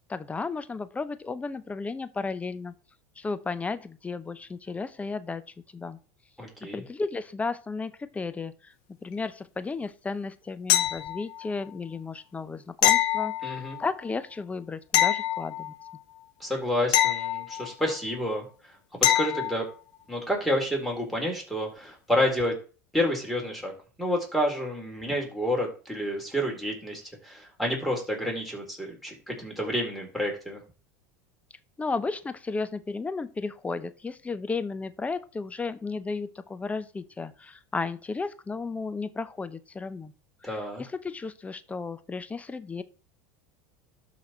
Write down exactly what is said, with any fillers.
Тогда можно попробовать оба направления параллельно, чтобы понять, где больше интереса и отдачи у тебя. Окей. Определи для себя основные критерии, например, совпадение с ценностями, развитие или, может, новые знакомства. Мгм. Так легче выбрать, куда же вкладываться. Согласен. Что ж, спасибо. А подскажи тогда, ну вот как я вообще могу понять, что пора делать первый серьезный шаг? Ну вот, скажем, менять город или сферу деятельности, а не просто ограничиваться чи- какими-то временными проектами. Но обычно к серьезным переменам переходят, если временные проекты уже не дают такого развития, а интерес к новому не проходит все равно. Если Так. ты чувствуешь, что в прежней среде